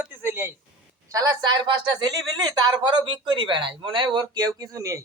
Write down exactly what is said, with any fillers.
করতে চলে আইছি শালা চার পাঁচটা ছেলে পেলি তারপরও বিক করি বেড়াই মনে হয় ওর কেউ কিছু নেই।